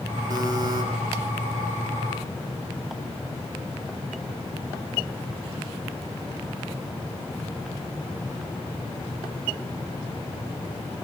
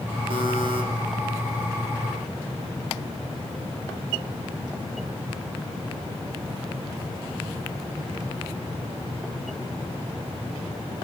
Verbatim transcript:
(no speech)